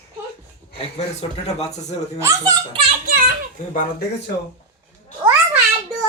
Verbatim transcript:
একবারে ছোট্ট একটা বাচ্চা ছিল তুমি তুমি বানর দেখেছো?